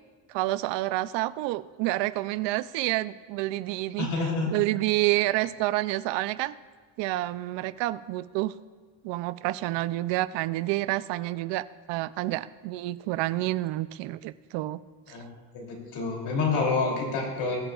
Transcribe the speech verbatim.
Kalau soal rasa aku nggak rekomendasi ya beli di ini, beli di restoran ya soalnya kan ya mereka butuh uang operasional juga kan, jadi rasanya juga eh, agak dikurangin mungkin gitu. Nah, ya betul. Memang kalau kita ke